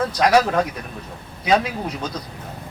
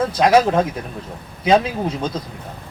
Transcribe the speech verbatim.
자각을 하게 되는 거죠. 대한민국은 지금 어떻습니까?